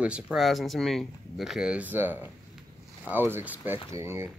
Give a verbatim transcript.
It was surprising to me because uh, I was expecting